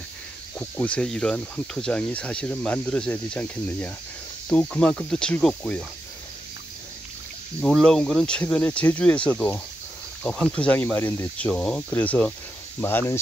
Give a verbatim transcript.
곳곳에 이러한 황토장이 사실은 만들어져야 되지 않겠느냐. 또 그만큼 또 즐겁고요. 놀라운 거는 최근에 제주에서도 황토장이 마련됐죠. 그래서 많은